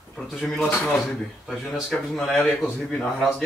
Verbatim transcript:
protože minule jsme na zhyby. Takže dneska bychom nejeli jako zhyby na hrazdě.